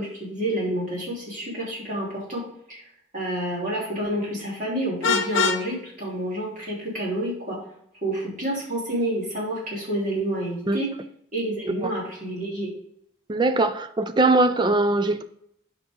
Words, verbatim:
Je te disais, l'alimentation, c'est super, super important. Euh, voilà, faut pas non plus s'affamer. On peut bien manger tout en mangeant très peu calorique, quoi. Faut, faut bien se renseigner et savoir quels sont les aliments à éviter et les aliments à privilégier. D'accord. En tout cas, moi, quand j'ai